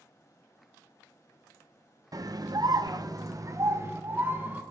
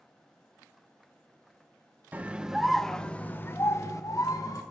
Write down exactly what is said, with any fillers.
(no speech)